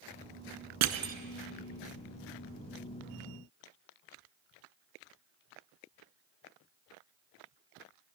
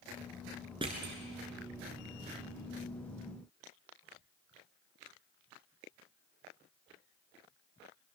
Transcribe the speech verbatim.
(no speech)